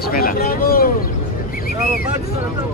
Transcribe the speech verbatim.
Bismillah. Bravo. Bravo,